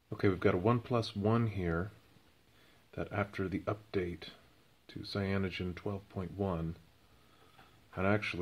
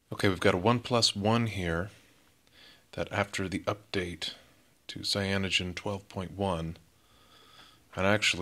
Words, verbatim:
Okay, we've got a one plus one here that after the update to Cyanogen twelve point one, and actually